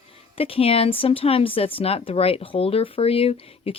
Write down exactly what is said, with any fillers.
the can. Sometimes that's not the right holder for you. You